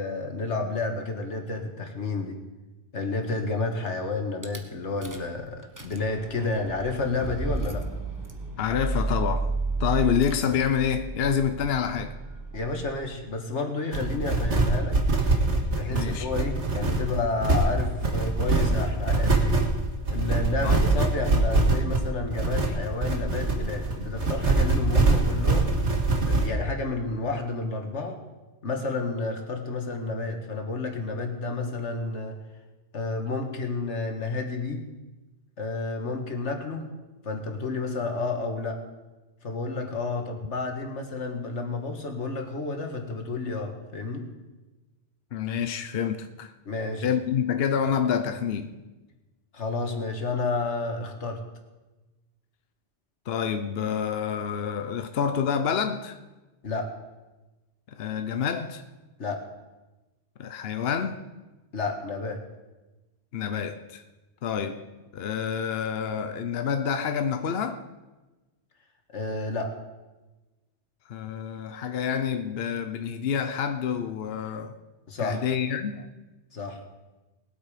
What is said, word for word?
نلعب لعبة كده اللي هي بتاعت التخمين دي، اللي هي بتاعت جماد حيوان نبات، اللي هو البلاد كده يعني. عارفها اللعبة دي ولا لا؟ عارفها طبعا. طيب اللي يكسب يعمل ايه؟ يعزم التاني على حاجة يا باشا. ماشي، بس برضه ايه خليني افهمها لك بحيث ان هو ايه يعني تبقى عارف كويس احنا هنعمل ايه. اللعبة دي طبعا احنا زي مثلا جماد حيوان نبات بلاد، بتختار حاجة منهم كلهم يعني، حاجة من واحدة من الأربعة. مثلا اخترت مثلا نبات، فأنا بقول لك النبات ده مثلا آه، ممكن آه، نهادي بيه، آه، ممكن ناكله. فأنت بتقول لي مثلا اه أو لا، فبقول لك اه. طب بعدين مثلا ب- لما بوصل بقول لك هو ده، فأنت بتقول لي اه. فاهمني؟ ماشي فهمتك. ماشي. ابدأ انت كده وانا ابدأ تخمين. خلاص ماشي، أنا اخترت. طيب آه، اللي اخترته ده بلد؟ لا. آه، جماد؟ لا. حيوان؟ لا. نبات. نبات. طيب آه، النبات ده حاجة بناكلها؟ آه لا. آه، حاجة يعني ب- بنهديها لحد و- صح. كهدية يعني؟ صح.